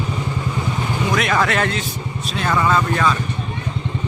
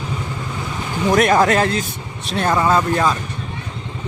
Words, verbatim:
ਮੂਹਰੇ ਆ ਰਿਹਾ ਜੀ ਸੁਨਿਆਰਾਂ ਵਾਲਾ ਬਾਜ਼ਾਰ।